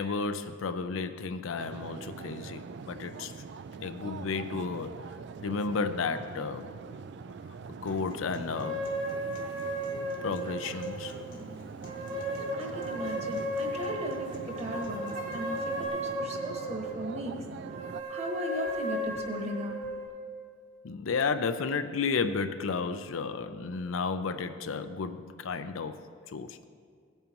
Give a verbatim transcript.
Neighbors probably think I am also crazy, but it's a good way to remember that uh, codes and uh, progressions. I can imagine. I tried learning guitar once and my fingertips were so sore for weeks. How are your fingertips holding up? They are definitely a bit close uh, now, but it's a good kind of source.